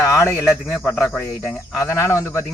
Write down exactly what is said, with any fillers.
ஆடை எல்லாத்துக்குமே பற்றாக்குறை ஆகிட்டாங்க. அதனால் வந்து பார்த்திங்கன்னா